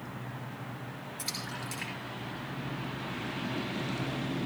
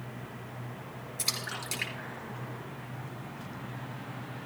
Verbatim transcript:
(no speech)